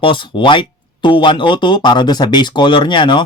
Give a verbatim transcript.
Tapos white two one oh two para doon sa base color niya, no?